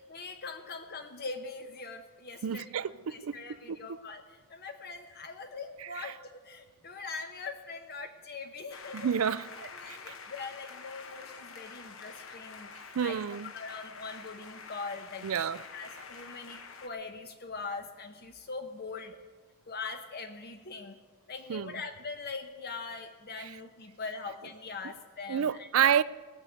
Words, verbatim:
Hey, come, come, come, J B is your yesterday, yesterday video call. And my friends, I was like, what? Dude, I'm your friend, not J B. Yeah. They are like, no, no, she's very interesting. I saw Hmm. her on onboarding call. Like, she Yeah. has too many queries to ask, and she's so bold to ask everything. Like, we would Hmm. have been like, yeah, they are new people. How can we ask them? No, And I